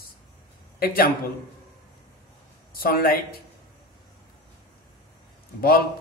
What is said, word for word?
Example: sunlight, bulb,